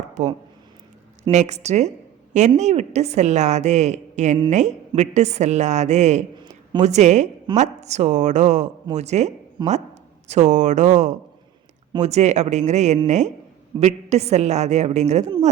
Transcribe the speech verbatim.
பார்ப்போம். நெக்ஸ்ட்டு என்னை விட்டு செல்லாதே, என்னை விட்டு செல்லாதே. முஜே மத் சோடோ, முஜே மத் சோடோ. முஜே அப்படிங்கிற என்னை, விட்டு செல்லாதே அப்படிங்கிறது